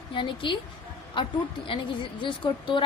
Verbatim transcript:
यानी कि अटूट यानी कि जिसको तोड़ा